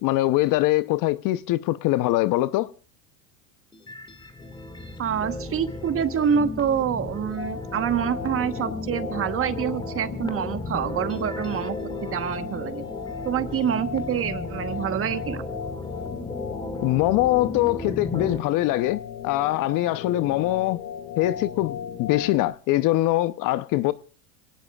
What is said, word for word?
মানে ওয়েদারে কোথায় কি স্ট্রিট ফুড খেলে ভালো হয় বলো তো? স্ট্রিট ফুডের জন্য তো উম, আমার মনে হয় সবচেয়ে ভালো আইডিয়া হচ্ছে এখন মোমো খাওয়া। গরম গরম মোমো খেতে আমার অনেক ভালো লাগে। তোমার কি মোমো খেতে মানে ভালো লাগে কিনা? মোমো তো খেতে বেশ ভালোই লাগে। আহ, আমি আসলে মোমো খেয়েছি খুব বেশি না, এই জন্য আর কি